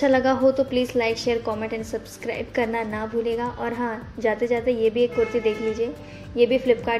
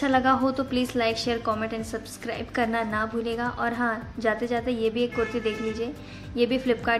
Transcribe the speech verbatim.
अच्छा लगा हो तो please like share comment and subscribe करना ना भूलेगा। और हाँ, जाते जाते ये भी एक कुर्ती देख लीजिए, ये भी फ्लिपकार्ट